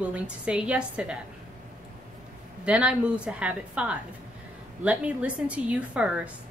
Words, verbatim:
willing to say yes to that. Then I move to habit five. Let me listen to you first